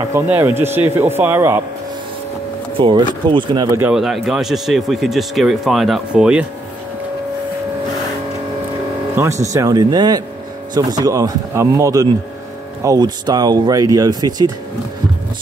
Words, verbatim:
Back on there and just see if it'll fire up for us. Paul's gonna have a go at that, guys, just see if we can just get it fired up for you. Nice and sound in there. It's obviously got a, a modern old style radio fitted.